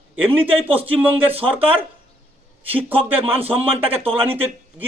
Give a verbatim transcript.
এমনিতেই পশ্চিমবঙ্গের সরকার শিক্ষকদের মান সম্মানটাকে তলানিতে